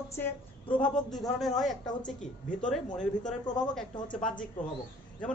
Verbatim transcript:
হচ্ছে প্রভাবক দুই ধরনের হয়, একটা হচ্ছে কি ভিতরে মনের ভিতরের প্রভাবক, একটা হচ্ছে বাহ্যিক প্রভাবক। যেমন